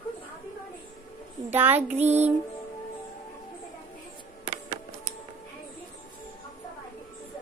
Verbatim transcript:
dark green,